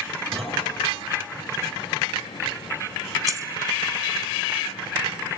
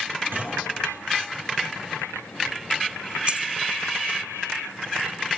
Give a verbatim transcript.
(no speech)